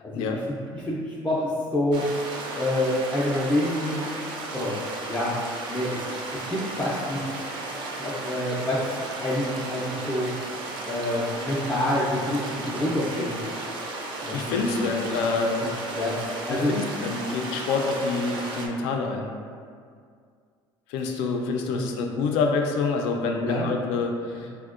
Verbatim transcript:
Also, ich Ja. finde ich finde, Sport ist so, äh, einer der wenigen oder ja, ne, es es gibt fast nichts, äh, was einen einen so, äh, mental so richtig runterbringt. Wie findest du denn, ähm Ja, wie also findest du denn den Sport auf die auf die Mentale ein? Findest du findest du, das ist 'ne gute Abwechslung? Also, wenn wenn Ja. Leute